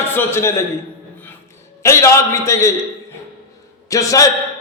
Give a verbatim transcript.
सोचने लगी। कई रात बीते गई कि शायद